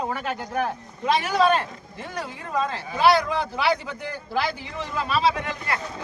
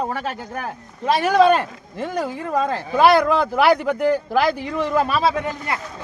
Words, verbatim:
உனக்கா கேட்குற தொள்ளாயிரம் வரேன் நெல் உயிர் வரேன் தொள்ளாயிரம் ரூபா தொள்ளாயிரத்தி பத்து தொள்ளாயிரத்தி இருபது ரூபா மாமா பேர் எழுதுங்க